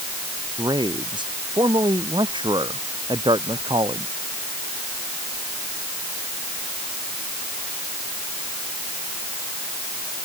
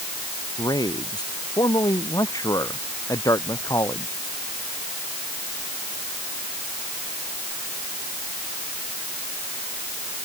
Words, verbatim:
Graves, formerly lecturer at Dartmouth College.